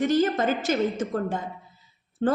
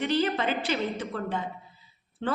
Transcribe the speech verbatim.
சிறிய பரீட்சை வைத்துக் கொண்டார்.